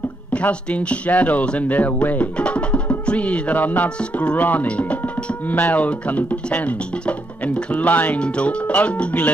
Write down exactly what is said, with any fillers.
casting shadows in their way. Trees that are not scrawny, malcontent, inclined to ugly